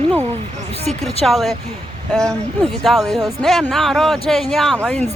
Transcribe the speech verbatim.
Ну, всі кричали, е, ну, вітали його з днем народження, а він